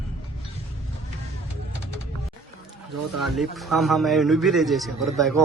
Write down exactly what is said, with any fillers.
જો તો આ લીપ આમ આમ આવીને ઊભી રહી જશે ભરતભાઈ.